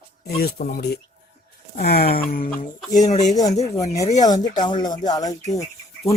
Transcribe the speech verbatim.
Use பண்ண முடியும். இதனுடைய இது வந்து இப்போ நிறையா வந்து டவுனில் வந்து அளவுக்கு